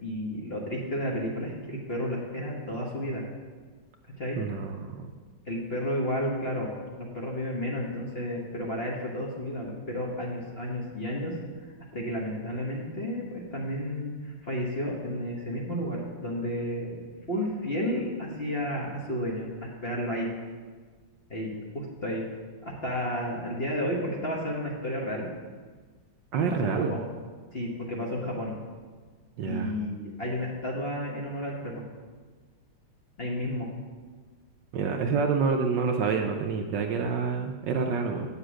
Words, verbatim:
Y lo triste de la película es que el perro lo espera toda su vida, ¿cachai? No. El perro igual, claro, los perros viven menos, entonces, pero para él fue toda su vida, lo esperó años, años y años, hasta que lamentablemente, pues también falleció en ese mismo lugar, donde full fiel hacía a su dueño, a esperarlo ahí, ahí, justo ahí, hasta el día de hoy, porque está basada en una historia real. Ah, es Pasó en real. Japón, sí, porque pasó en Japón, Ya. y hay una estatua en honor al perro, ahí mismo. Mira, ese dato no, lo no lo sabía, no tenía idea que era, era real, weón.